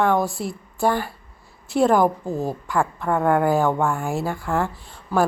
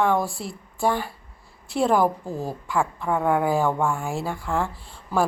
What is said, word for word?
เอาสิจ้ะที่เราปลูกผักพาราแรลไว้นะคะมัน